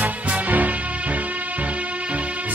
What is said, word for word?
(no speech)